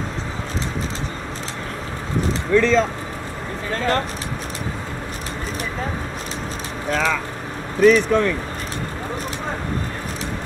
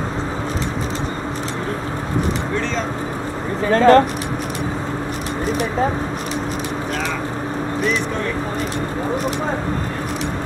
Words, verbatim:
Video. Center. Center. Yeah. Three is coming.